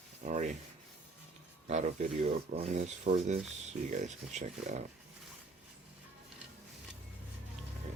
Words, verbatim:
I already got a video up on this for this, so you guys can check it out.